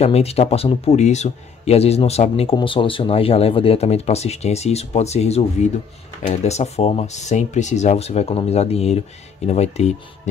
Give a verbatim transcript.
está passando por isso e às vezes não sabe nem como solucionar e já leva diretamente para assistência, e isso pode ser resolvido é, dessa forma, sem precisar. Você vai economizar dinheiro e não vai ter